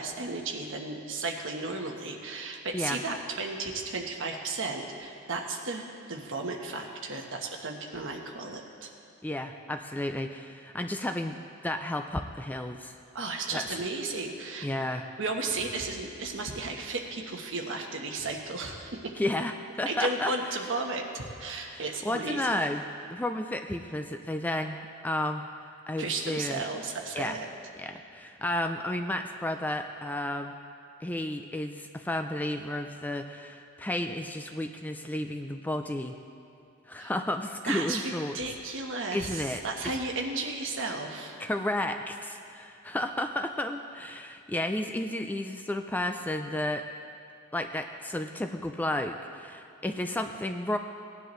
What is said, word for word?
less energy than cycling normally. But yeah. see that twenty to twenty-five percent, that's the, the vomit factor. That's what Duncan and I call it. Yeah, absolutely. And just having that help up the hills. Oh, it's just that's, amazing. Yeah. We always say this is this must be how fit people feel after they cycle. Yeah. I don't want to vomit. It's well, amazing. I don't know. The problem with fit people is that they then um, push themselves. That's yeah. it. Yeah. Um, I mean, Matt's brother, um, he is a firm believer of the pain is just weakness leaving the body. That's ridiculous, isn't it? That's how you injure yourself. Correct. Yeah, he's he's he's the sort of person that, like that sort of typical bloke. If there's something wrong